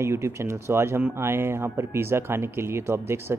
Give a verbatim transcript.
YouTube channel. सो आज हम आए हैं यहाँ पर पिज़्ज़ा खाने के लिए। तो आप देख सकते